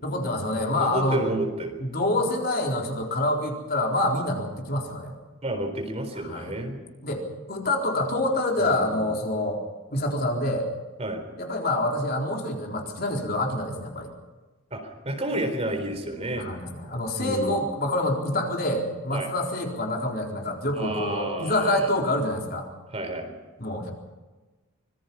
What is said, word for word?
残ってますよね。まあ、あ残ってるの、残ってる。同世代の人とカラオケ行ったら、まあみんな乗ってきますよね。まあ乗ってきますよはい。ね。で、歌とかトータルでは、あの、その、美里さんで、はい。やっぱりまあ私、あの、もう一人で、まあ好きなんですけど、秋菜ですね、やっぱり。あ、中森明菜はいいですよね。中森ですね。あの、聖子、まあこれも二択で、松田はい。聖子か中森明菜かってよくこう、居酒あ屋トークあるじゃないですか。あ、はいはい。もう、